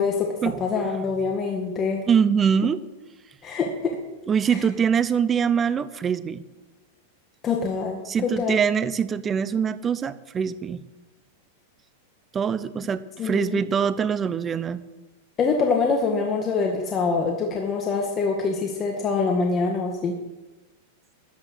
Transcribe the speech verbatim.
esto que está pasando, obviamente. Ujú. Uy, si tú tienes un día malo, frisbee. Total, Si tú total. tienes, si tú tienes una tusa, frisbee. Todo, es- o sea, frisbee Sí. todo te lo soluciona. Ese por lo menos fue mi almuerzo del sábado. ¿Tú qué almorzaste o qué hiciste el sábado en la mañana o así?